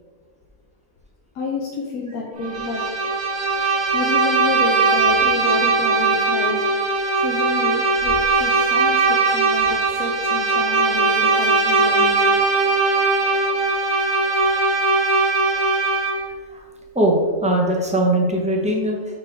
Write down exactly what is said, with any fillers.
I used to feel that way, but I recently read the Three Body Problems by Susan Lee, which is science fiction but it sets in China during Cultural Revolution. Oh, uh, that sound integrating.